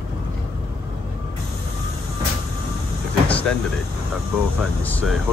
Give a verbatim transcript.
They've extended it at both ends, so